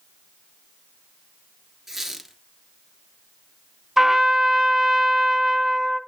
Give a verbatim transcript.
(no speech)